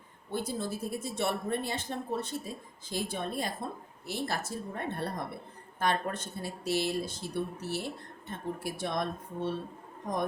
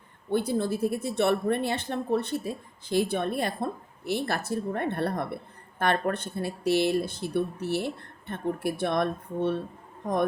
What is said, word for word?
ওই যে নদী থেকে যে জল ভরে নিয়ে আসলাম কলসিতে, সেই জলই এখন এই গাছের গোড়ায় ঢালা হবে। তারপর সেখানে তেল সিঁদুর দিয়ে ঠাকুরকে জল ফুল ফল